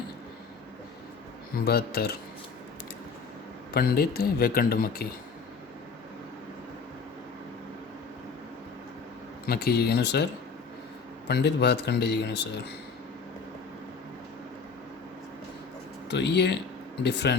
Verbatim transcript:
बहत्तर। पंडित वैकुंठमखी मक्खी जी के अनुसार, पंडित भातखंडे जी के अनुसार। तो ये डिफरेंट